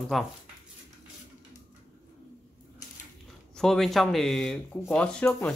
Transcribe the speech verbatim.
Vòng phôi bên trong thì cũng có xước mà